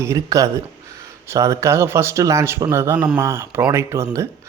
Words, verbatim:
இருக்காது. ஸோ அதுக்காக first launch பண்ணது தான் நம்ம ப்ராடக்ட் வந்து